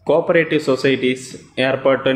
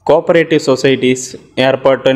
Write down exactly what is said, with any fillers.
cooperative societies ఏర్పాటు